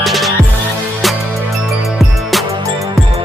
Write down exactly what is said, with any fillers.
(no speech)